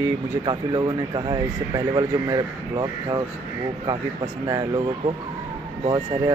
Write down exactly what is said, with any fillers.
मुझे काफ़ी लोगों ने कहा है, इससे पहले वाला जो मेरा ब्लॉग था वो काफ़ी पसंद आया लोगों को। बहुत सारे